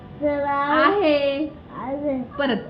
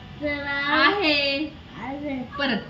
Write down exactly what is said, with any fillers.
आहे परत